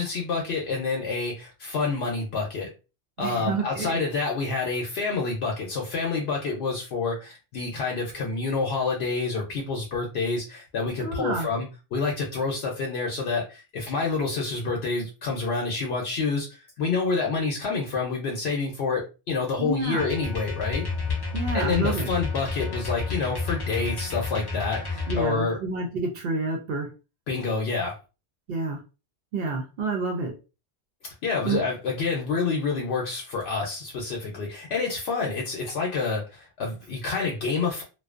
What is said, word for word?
emergency bucket and then a fun money bucket. Um, okay. Outside of that, we had a family bucket. So family bucket was for the kind of communal holidays or people's birthdays that we could pull ah. from. We like to throw stuff in there so that if my little sister's birthday comes around and she wants shoes, we know where that money's coming from. We've been saving for it, you know, the whole yeah. year anyway, right? Yeah, and then the fun it. bucket was like, you know, for dates, stuff like that. Yeah, or you want to take a trip or bingo, yeah. Yeah. Yeah. Oh, I love it. Yeah, it was again really, really works for us specifically, and it's fun. It's it's like a, a you kind of gamify